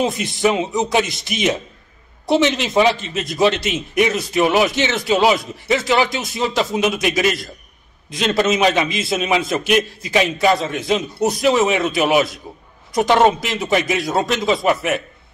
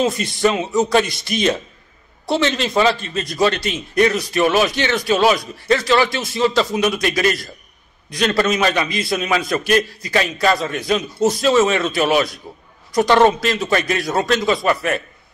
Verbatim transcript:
confissão, Eucaristia. Como ele vem falar que Medjugorje tem erros teológicos? Que erros teológicos? Erros teológicos tem o senhor que está fundando outra igreja, dizendo para não ir mais na missa, não ir mais não sei o quê, ficar em casa rezando. O seu é um erro teológico. O senhor está rompendo com a igreja, rompendo com a sua fé.